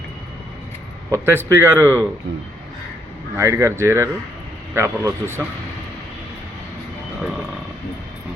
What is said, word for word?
కొత్త ఎస్పీ గారు నాయుడు గారు చేరారు, పేపర్లో చూసాం.